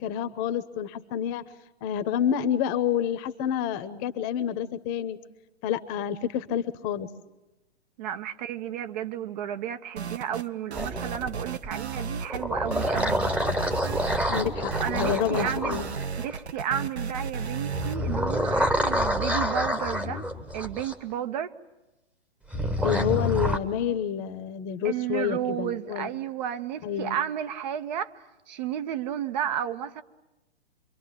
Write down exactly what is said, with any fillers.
كارهاها خالص وأنا حاسة إن هي آآ هتغمّقني بقى وال حاسة إن أنا رجعت لأيام المدرسة تاني، فلأ الفكرة اختلفت خالص. لأ محتاجة تجيبيها بجد وتجربيها تحبيها أوي، والقماشة اللي أنا باقول لِك عليها دي حلوة أوي كمان. عندِك حق أنا نفسي هاجربها إن شاء أعمل الله. نفسي أعمل بقى يا بنتي اللي هو الbaby powder ده، الpink powder. اللي هو المايل للروز شوية كده اللي الروز هو أيوه، نفسي أيوه. أعمل حاجة شميز اللون ده أو مثلًا